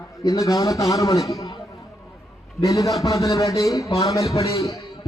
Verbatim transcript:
ഇന്ന് കാലത്ത് ആറു മണിക്ക് ബലിതർപ്പണത്തിന് വേണ്ടി പാറമേൽപ്പടി